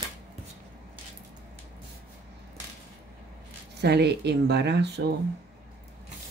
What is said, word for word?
Sale embarazo,